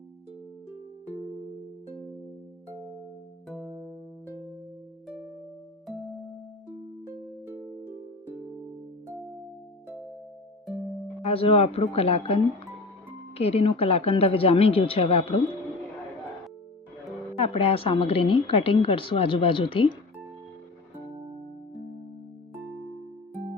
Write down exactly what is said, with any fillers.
આ જો આપણું કલાકંદ કેરીનું કલાકંદ હવે જામી ગયું છે। હવે આપણું આપણે આ સામગ્રીની કટિંગ કરશું આજુબાજુથી।